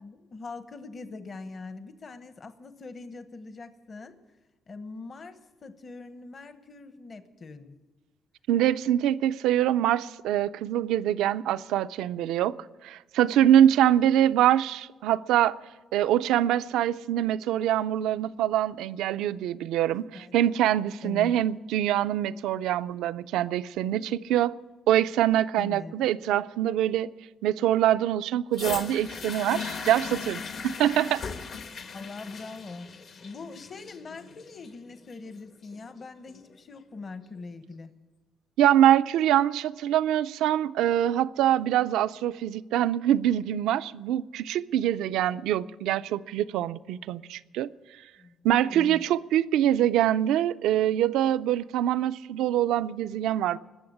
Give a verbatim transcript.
Halkalı gezegen yani. Bir tanesi aslında söyleyince hatırlayacaksın. E, Mars, Satürn, Merkür, Neptün. Şimdi hepsini tek tek sayıyorum. Mars e, kızıl gezegen, asla çemberi yok. Satürn'ün çemberi var. Hatta e, o çember sayesinde meteor yağmurlarını falan engelliyor diye biliyorum. Evet. Hem kendisine Evet. hem dünyanın meteor yağmurlarını kendi eksenine çekiyor. O eksenden kaynaklı da Evet. etrafında böyle meteorlardan oluşan kocaman bir ekseni var. Cevap Satürn. Allah bravo. Bu şeyle Merkürle ilgili ne söyleyebilirsin ya? Bende hiçbir şey yok bu Merkürle ilgili. Ya Merkür, yanlış hatırlamıyorsam, e, hatta biraz da astrofizikten bilgim var. Bu küçük bir gezegen, yok gerçi o Plüton'du, Plüton küçüktü. Merkür ya Hmm. çok büyük bir gezegendi, e, ya da böyle tamamen su dolu olan bir gezegen var.